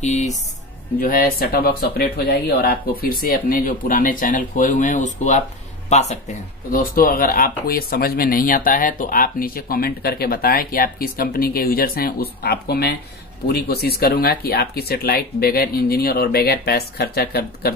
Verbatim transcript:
कि जो है सेटअप बॉक्स ऑपरेट हो जाएगी और आपको फिर से अपने जो पुराने चैनल खोए हुए हैं उसको आप पा सकते हैं। तो दोस्तों अगर आपको ये समझ में नहीं आता है तो आप नीचे कमेंट करके बताएं कि आप किस कंपनी के यूजर्स हैं, उस आपको मैं पूरी कोशिश करूंगा कि आपकी सेटेलाइट बगैर इंजीनियर और बगैर पैसा खर्चा कर, कर